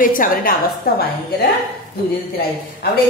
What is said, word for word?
വെച്ച് അവരുടെ അവസ്ഥ ഭയങ്കര ദുരിതത്തിലായി. അവിടെ